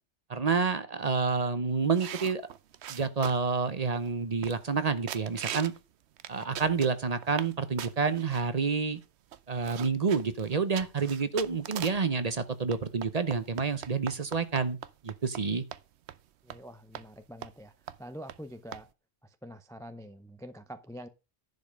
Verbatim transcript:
Karena, eee, mengikuti jadwal yang dilaksanakan gitu ya. Misalkan, eee, akan dilaksanakan pertunjukan hari, eee, Minggu gitu, ya udah hari Minggu itu mungkin dia hanya ada satu atau dua pertunjukan dengan tema yang sudah disesuaikan, gitu sih. Oke, wah menarik banget ya. Lalu aku juga masih penasaran nih, mungkin Kakak punya